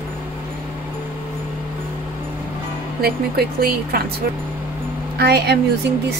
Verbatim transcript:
Let me quickly transfer. I am using this